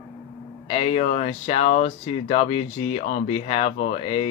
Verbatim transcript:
Ayo and shouts to W G on behalf of A